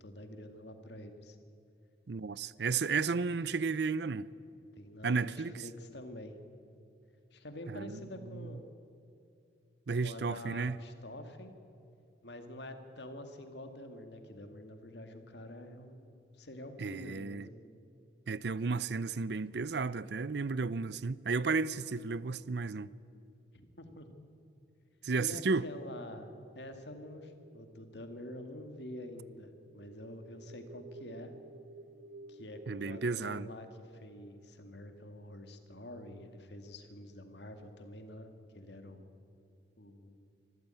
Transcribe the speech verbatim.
toda a grana lá pra eles. Nossa, essa, essa eu não cheguei a ver ainda, não. Tem na A Netflix? Netflix também. Acho que é bem parecida Ah, com, da com a Richthofen, da né? Richthofen, mas não é tão assim igual Dahmer, né? Que Dahmer, na verdade, o cara é um serial killer É, mesmo. é, tem algumas cenas, assim, bem pesadas. Até lembro de algumas, assim. Aí eu parei de assistir, falei, eu vou assistir mais não. Você já E assistiu? aquela. Essa eu não, o do Dahmer eu não vi ainda, mas eu, eu sei qual que é, que é É com o bem ator pesado. lá que fez American Horror Story, ele fez os filmes da Marvel também, né? Que ele era o, o